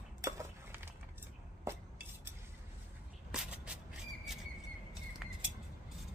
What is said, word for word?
(no speech)